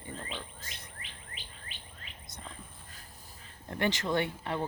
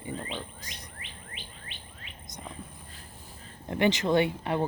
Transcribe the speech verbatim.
in the works. So eventually I will